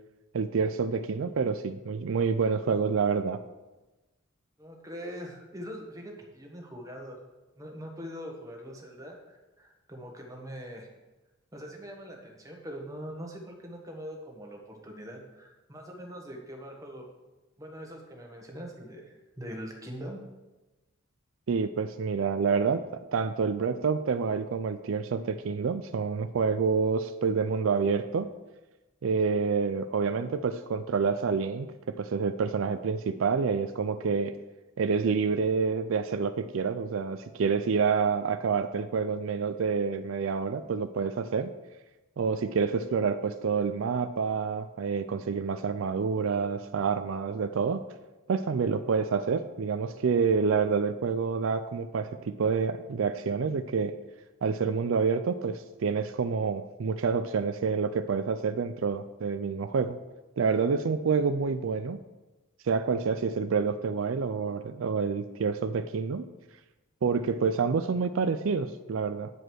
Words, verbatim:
el Tears of the Kingdom, pero sí, muy, muy buenos juegos, la verdad. ¿Cómo crees? Eso, fíjate que yo no he jugado, no, no he podido jugarlo Zelda, como que no me, o sea, sí me llama la atención, pero no, no sé por qué nunca me ha dado como la oportunidad. Más o menos de qué va el juego. Bueno, esos que me mencionas, el de, del Kingdom. Y pues mira, la verdad, tanto el Breath of the Wild como el Tears of the Kingdom son juegos pues de mundo abierto. Eh, obviamente pues controlas a Link, que pues es el personaje principal y ahí es como que eres libre de hacer lo que quieras. O sea, si quieres ir a, acabarte el juego en menos de media hora, pues lo puedes hacer. O si quieres explorar pues todo el mapa, eh, conseguir más armaduras, armas, de todo, pues también lo puedes hacer. Digamos que la verdad el juego da como para ese tipo de, de acciones, de que al ser mundo abierto, pues tienes como muchas opciones en lo que puedes hacer dentro del mismo juego. La verdad es un juego muy bueno, sea cual sea, si es el Breath of the Wild o, o el Tears of the Kingdom, porque pues ambos son muy parecidos, la verdad.